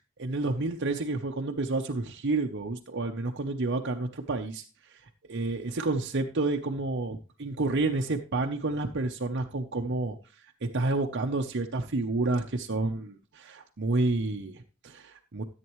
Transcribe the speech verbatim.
En el dos mil trece, que fue cuando empezó a surgir Ghost, o al menos cuando llegó acá a nuestro país, eh, ese concepto de cómo incurrir en ese pánico en las personas con cómo estás evocando ciertas figuras que son muy, muy